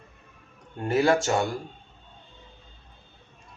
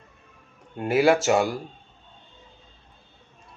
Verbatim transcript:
Nilachal,